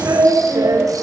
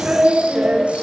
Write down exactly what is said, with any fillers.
precious